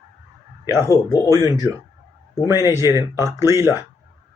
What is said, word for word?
Yahu bu oyuncu, bu menajerin aklıyla